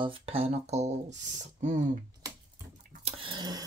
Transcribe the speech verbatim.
of Pentacles. Mm.